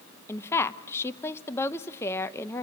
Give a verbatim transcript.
In fact, she placed the bogus affair in her